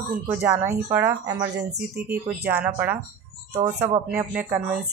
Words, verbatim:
उनको जाना ही पड़ा, इमरजेंसी थी कि कुछ जाना पड़ा, तो सब अपने अपने कन्वेंस